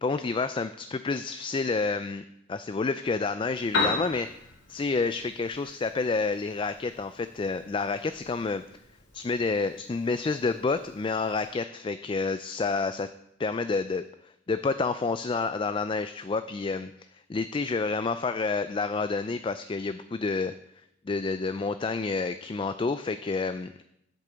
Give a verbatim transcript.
Par contre, l'hiver, c'est un petit peu plus difficile euh, à ce niveau-là, vu qu'il y a de la neige, évidemment, mais tu sais, euh, je fais quelque chose qui s'appelle euh, les raquettes, en fait. Euh, la raquette, c'est comme, euh, tu mets des, c'est une espèce de botte, mais en raquette, fait que euh, ça, ça te permet de, de, de pas t'enfoncer dans, dans la neige, tu vois. Puis euh, l'été, je vais vraiment faire euh, de la randonnée parce qu'il y a beaucoup de, de, de, de montagnes euh, qui m'entourent, fait que euh,